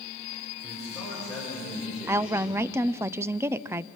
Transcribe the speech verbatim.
I'll run right down to Fletcher's and get it, cried